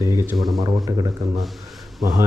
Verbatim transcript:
പ്രത്യേകിച്ച് ഇവിടെ മറോട്ട് കിടക്കുന്ന മഹാ